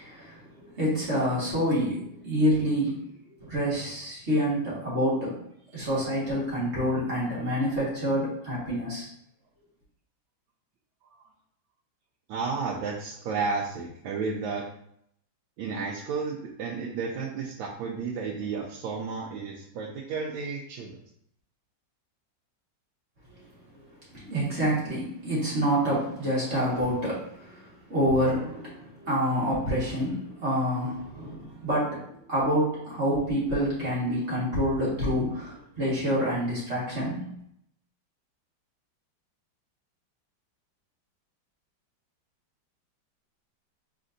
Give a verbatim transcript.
It's uh, so e- eerily prescient about societal control and manufactured happiness. Ah, that's classic. I read that in high school, and it definitely stuck with me. The idea of soma is particularly true. Exactly. It's not ab- just about uh, overt uh, oppression, uh, but about how people can be controlled through pleasure and distraction.